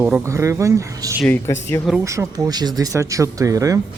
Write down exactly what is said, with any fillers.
сорок гривень. Ще якась є груша по шістдесят чотири.